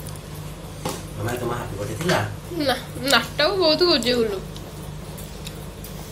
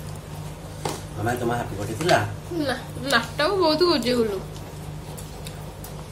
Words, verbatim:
ମାମା ତମ ହାତ ପଟେ ଥିଲା ନା ନାଟକ ବହୁତ କରୁଛି ଗୁଲୁ।